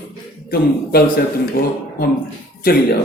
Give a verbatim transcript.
तुम कल से तुमको हम चली जाओ।